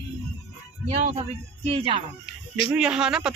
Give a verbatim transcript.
यहाँ तो अभी के जाना। देखो यहाँ ना